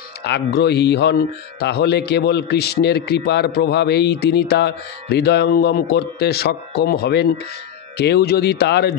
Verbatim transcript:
আগ্রহী হন, তাহলে কেবল কৃষ্ণের কৃপার প্রভাবেই তিনি তা হৃদয়ঙ্গম করতে সক্ষম হবেন। কেউ যদি তার